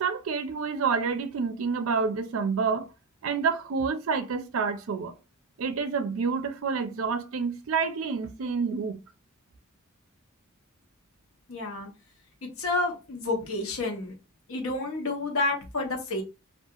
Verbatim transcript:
Some kid who is already thinking about December and the whole cycle starts over. It is a beautiful, exhausting, slightly insane loop. Yeah, it's a vocation. You don't do that for the fake.